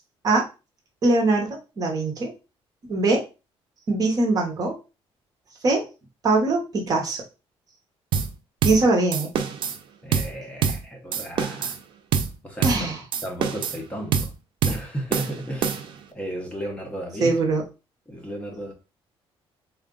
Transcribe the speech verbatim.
A. Leonardo da Vinci. B. Vincent Van Gogh. C. Pablo Picasso. Piénsalo bien, ¿eh? Eh, o sea, o sea, tampoco estoy tonto. Es Leonardo da Vinci. Seguro. Es Leonardo.